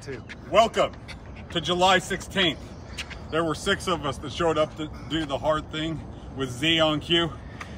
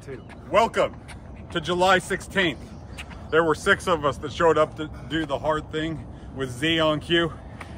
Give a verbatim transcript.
Welcome to July sixteenth. There were six of us that showed up to do the hard thing with Z on cue.